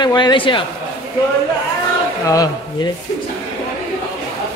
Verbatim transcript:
Quay lấy xem. Ờ, vậy đi.